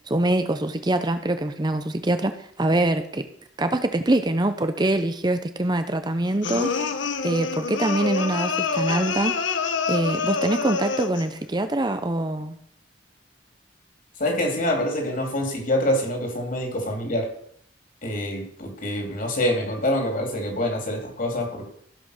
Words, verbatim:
su médico, su psiquiatra, creo que más que nada con su psiquiatra, a ver, que capaz que te explique, ¿no? ¿Por qué eligió este esquema de tratamiento? Eh, ¿Por qué también en una dosis tan alta? Eh, ¿vos tenés contacto con el psiquiatra o...? ¿Sabes que encima me parece que no fue un psiquiatra, sino que fue un médico familiar? Eh, porque, no sé, me contaron que parece que pueden hacer estas cosas